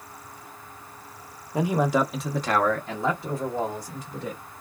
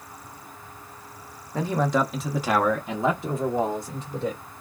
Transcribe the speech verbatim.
Then he went up into the tower, and leapt over walls into the ditch.